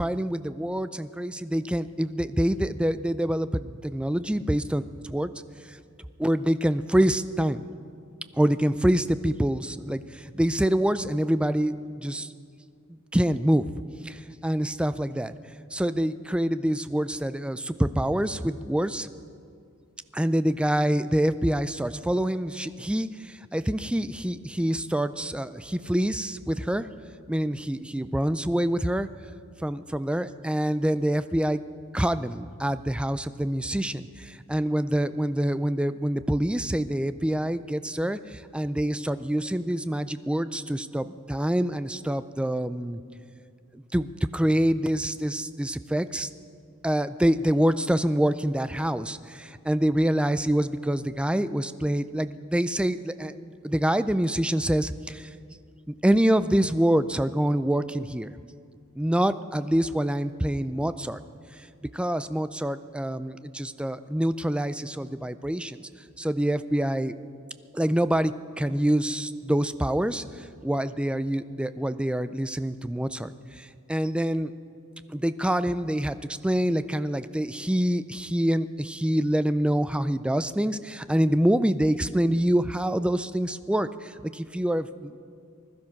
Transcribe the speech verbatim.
fighting with the words and crazy. They can, if they they they, they develop a technology based on swords, where they can freeze time, or they can freeze the people's, like they say the words and everybody just can't move, and stuff like that. So they created these words that uh, superpowers with words, and then the guy, the F B I starts following him. She, he, I think he he he starts uh, he flees with her, meaning he he runs away with her from from there, and then the F B I caught him at the house of the musician. And when the when the when the when the police say the F B I gets there, and they start using these magic words to stop time and stop the um, to to create this this these effects, uh, they, the words doesn't work in that house, and they realize it was because the guy was playing, like they say, the guy, the musician says, any of these words are going to work in here, not at least while I'm playing Mozart. Because Mozart um, it just uh, neutralizes all the vibrations. So the F B I, like nobody can use those powers while they are while they are listening to Mozart. And then they caught him. They had to explain, like kind of like they, he he and he let him know how he does things. And in the movie, they explain to you how those things work. Like if you are